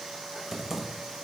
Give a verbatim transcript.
(no speech)